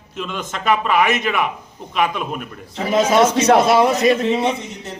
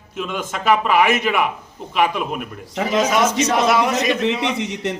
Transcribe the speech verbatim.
ਕਿ ਉਹਨਾਂ ਦਾ ਸਕਾ ਭਰਾ ਹੀ ਜਿਹੜਾ ਉਹ ਕਾਤਲ ਹੋ ਨਿਬੜਿਆ।